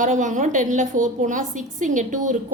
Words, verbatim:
வர வாங்குறோம். டென்னில் ஃபோர் போனால் சிக்ஸ், இங்கே டூ இருக்கும்.